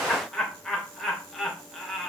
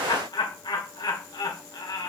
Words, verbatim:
(no speech)